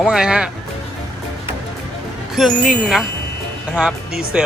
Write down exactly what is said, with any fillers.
ว่าไงฮะเครื่องนิ่งนะนะครับดีเซล